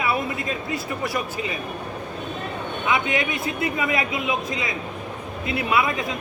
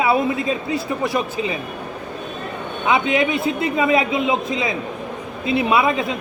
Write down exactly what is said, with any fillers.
আওয়ামী লীগের পৃষ্ঠপোষক ছিলেন। আপনি এবি সিদ্দিক নামে একজন লোক ছিলেন, তিনি মারা গেছেন।